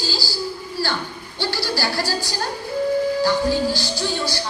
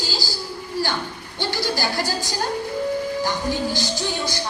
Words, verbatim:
না, ওকে তো দেখা যাচ্ছে না, তাহলে নিশ্চয়ই ও